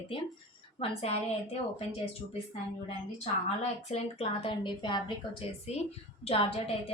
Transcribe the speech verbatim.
అయితే వన్ శారీ అయితే ఓపెన్ చేసి చూపిస్తాను చూడండి. చాలా ఎక్సలెంట్ క్లాత్ అండి. ఫ్యాబ్రిక్ వచ్చేసి జార్జెట్ అయితే